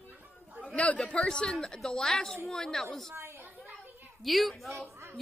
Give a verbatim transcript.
No, the person, the last one that was you.